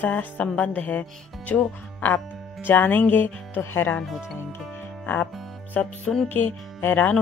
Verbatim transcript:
ऐसा संबंध है जो आप जानेंगे तो हैरान हो जाएंगे। आप सब सुन के हैरान